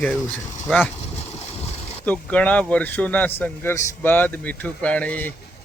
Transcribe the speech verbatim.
ગયું છે. વાહ. તો ઘણા વર્ષોના સંઘર્ષ બાદ મીઠું પાણી